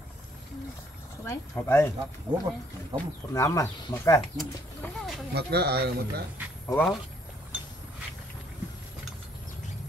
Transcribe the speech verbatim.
hộp ấy hộp ấy không hộp nắm mà mực cái mực đó ờ mực đó hộp đó